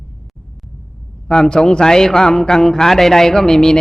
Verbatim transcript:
ความสงสัยความกังขาใดๆก็ไม่มีใน